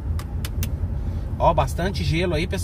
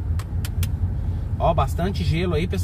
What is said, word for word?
Ó, bastante gelo aí, pessoal.